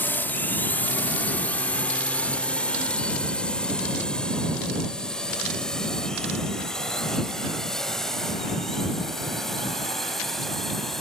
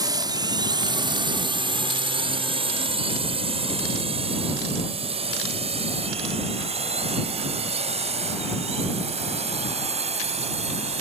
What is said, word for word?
(no speech)